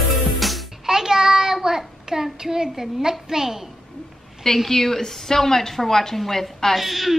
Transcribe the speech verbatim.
Hey guys, welcome to the Next Thing. Thank you so much for watching with us.